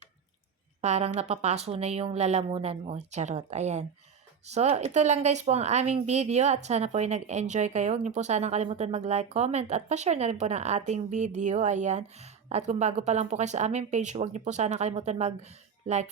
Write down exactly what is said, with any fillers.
Parang napapaso na yung lalamunan mo. Charot. Ayan. So, ito lang guys po ang aming video at sana po ay nag-enjoy kayo. Huwag niyo po sanang kalimutan mag-like, comment at pa-share na rin po ng ating video. Ayan. At kung bago pa lang po kayo sa aming page, huwag niyo po sanang kalimutan mag-like,